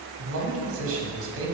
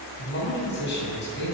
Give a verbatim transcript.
Normalization, the state